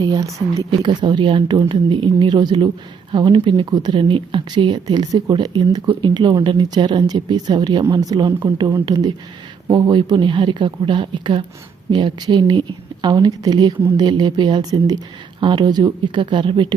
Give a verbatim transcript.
చేయాల్సింది ఇక శౌర్య అంటూ ఉంటుంది. ఇన్ని రోజులు అవని పిన్ని కూతురని అక్షయ తెలిసి కూడా ఎందుకు ఇంట్లో ఉండనిచ్చారు అని చెప్పి శౌర్య మనసులో అనుకుంటూ ఉంటుంది. ఓవైపు నిహారిక కూడా ఇక ఈ అక్షయ్ని అవనికి తెలియకముందే లేపేయాల్సింది. ఆ రోజు ఇక కర్ర పెట్టి